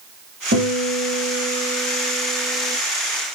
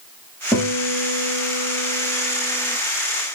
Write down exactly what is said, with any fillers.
(no speech)